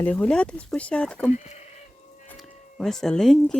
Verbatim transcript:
Гуляти з Бусятком. Веселенький.